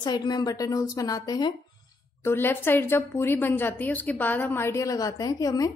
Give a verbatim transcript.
Side में हम button holes बनाते हैं। तो लेफ्ट साइड जब पूरी बन जाती है उसके बाद हम आइडिया लगाते हैं कि हमें